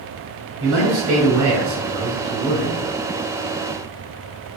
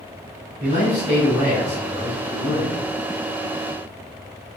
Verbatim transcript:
You might have stayed away, I suppose, if you would.